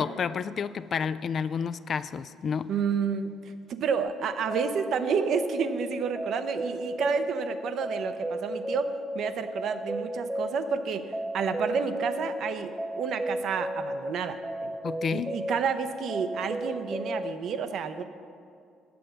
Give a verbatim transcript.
Pero por eso te digo que para, en algunos casos, ¿no? Mm, sí, pero a, a veces también es que me sigo recordando y, y cada vez que me recuerdo de lo que pasó a mi tío, me hace recordar de muchas cosas porque a la par de mi casa hay una casa abandonada. Ok. Y, y cada vez que alguien viene a vivir, o sea, algún